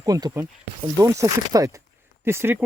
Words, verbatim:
कोणतं पण पण दोन सशक्त आहेत. तिसरी